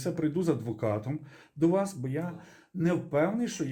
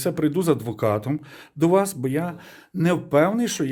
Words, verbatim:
Це прийду з адвокатом до вас, бо я не впевнений, що